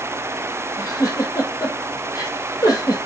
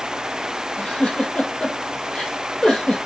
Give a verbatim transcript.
(no speech)